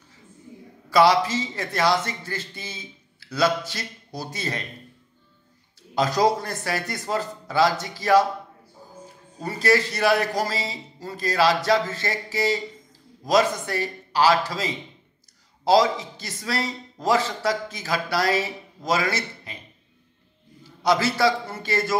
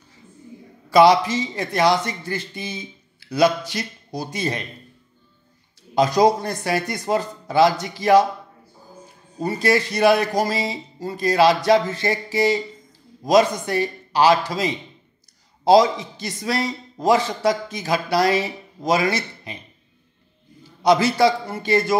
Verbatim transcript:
काफ़ी ऐतिहासिक दृष्टि लक्षित होती है। अशोक ने सैंतीस वर्ष राज्य किया। उनके शिलालेखों में उनके राज्याभिषेक के वर्ष से आठवें और इक्कीसवें वर्ष तक की घटनाएं वर्णित हैं। अभी तक उनके जो